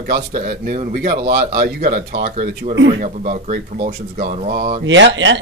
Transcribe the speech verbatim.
Augusta at noon. We got a lot. Uh, you got a talker that you want to bring up about great promotions gone wrong. Yeah, yeah.